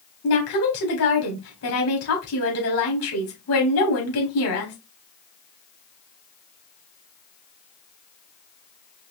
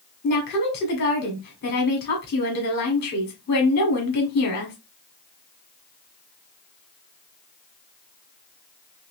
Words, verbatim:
Now come into the garden, that I may talk to you under the lime trees, where no one can hear us.